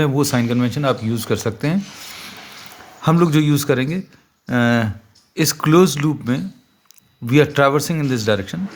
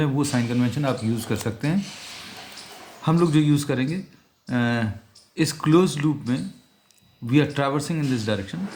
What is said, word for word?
वो sign convention आप use कर सकते हैं। हम लोग जो यूज़ करेंगे इस क्लोज लूप में, we are traversing in this direction,